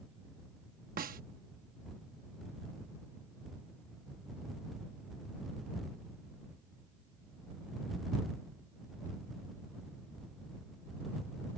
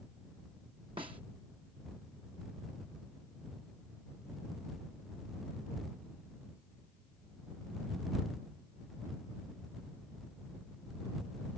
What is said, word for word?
(no speech)